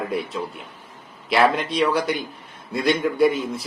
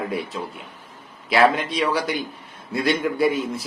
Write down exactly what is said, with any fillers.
ചോദ്യം. ക്യാബിനറ്റ് യോഗത്തിൽ നിതിൻ ഗഡ്കരി